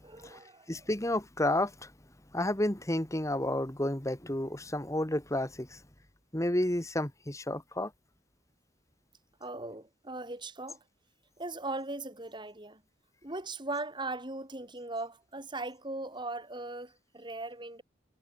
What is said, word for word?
Speaking of craft, I have been thinking about going back to some older classics. Maybe some Hitchcock. Oh, uh, Hitchcock is always a good idea. Which one are you thinking of? A psycho or a rare window?